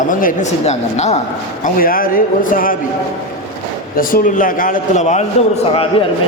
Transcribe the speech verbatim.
அவங்க என்ன செஞ்சாங்கன்னா, அவங்க யார்? ஒரு சஹாபி, ரசூலுல்லாஹ் காலத்தில் வாழ்ந்த ஒரு சஹாபி, அருமையான